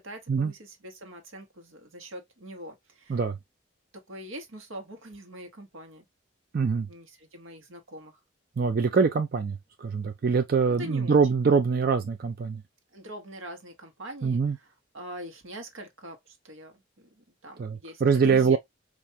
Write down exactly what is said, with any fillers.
пытается Мгм. повысить себе самооценку за за счет него. Да. Такое есть, но, слава богу, не в моей компании, Мгм. не среди моих знакомых. Ну, а велика ли компания, скажем так? Или это Да не дроб очень. дробные разные компании? Дробные разные компании, Мгм. а, их несколько, потому что я, м, там Так, есть разделяй вла друзья